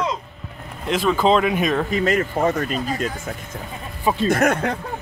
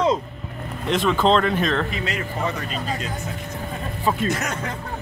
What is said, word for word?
is recording here. He made it farther than you did the second time. Fuck you.